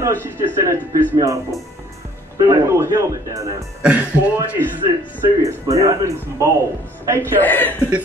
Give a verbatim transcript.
No, she's just saying that to piss me off. Put like a little helmet down there. Boy, is it serious, but yeah. I'm in some balls. Hey, Kelly.